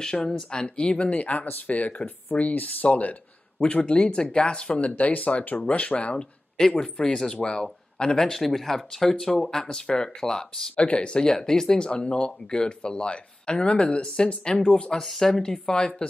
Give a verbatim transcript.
and even the atmosphere could freeze solid, which would lead to gas from the day side to rush round, it would freeze as well, and eventually we'd have total atmospheric collapse. Okay, so yeah, these things are not good for life. And remember that since M dwarfs are seventy-five percent